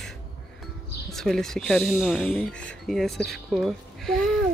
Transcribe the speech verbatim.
As folhas ficaram enormes e essa ficou